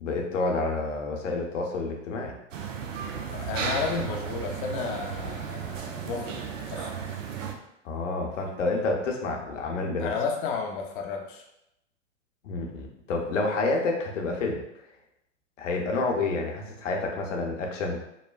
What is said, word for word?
بقيت تقعد على وسائل التواصل الاجتماعي. انا راجل مشغول بس انا مخي بصراحة. اه فانت انت بتسمع الاعمال انا بنفسك. بسمع وما بتفرجش. م-م. طب لو حياتك هتبقى فيلم هيبقى نوعه ايه؟ يعني حاسس حياتك مثلا اكشن